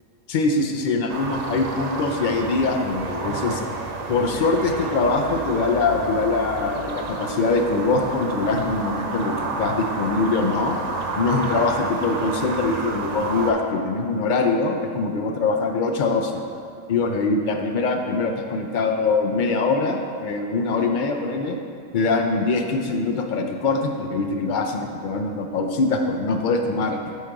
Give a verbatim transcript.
Sí, sí, sí, sí, en algunos hay puntos y hay días en los que a veces, por suerte este trabajo te da la, te da la, la capacidad de que vos controlás en el momento en el que estás disponible o no. No es un trabajo tipo de call center, ¿viste? Donde vos digas que tenés un horario, es como que vos trabajás de ocho a doce. Y bueno, y la primera, primero estás conectado media hora, eh, una hora y media, ponele, te dan diez, quince minutos para que cortes, porque viste que vas a hacer que te dan unas pausitas porque no podés tomar